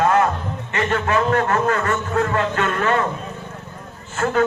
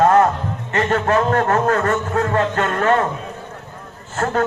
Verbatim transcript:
এই যে বঙ্গভঙ্গ রোধ করবার জন্য শুধু